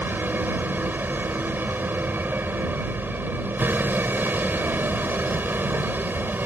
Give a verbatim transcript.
(no speech)